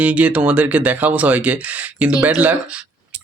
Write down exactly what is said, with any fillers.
নিয়ে গিয়ে তোমাদেরকে দেখাবো সবাইকে, কিন্তু ব্যাড লাক